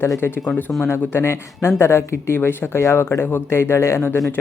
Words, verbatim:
ತಲೆ ಚಚ್ಚಿಕೊಂಡು ಸುಮ್ಮನಾಗುತ್ತಾನೆ. ನಂತರ ಕಿಟ್ಟಿ ವೈಶಾಖ ಯಾವ ಕಡೆ ಹೋಗ್ತಾ ಇದ್ದಾಳೆ ಅನ್ನೋದನ್ನು